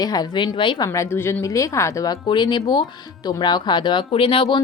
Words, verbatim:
Husband wife আমরা দুজন মিলে খাওয়া দাওয়া করে নেব। তোমরাও খাওয়া দাওয়া করে নাও।